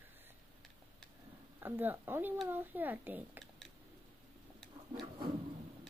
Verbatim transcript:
I'm the only one out here, I think.